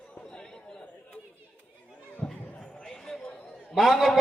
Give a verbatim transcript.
மாங்க